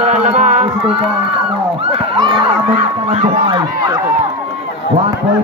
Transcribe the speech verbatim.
Lamang. Lamang ka ng buhay. One point.